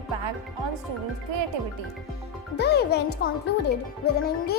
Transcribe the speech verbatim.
impact on students' creativity. The event concluded with an engaging